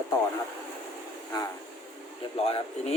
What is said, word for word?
ต่อนะครับอ่าเรียบร้อยครับทีนี้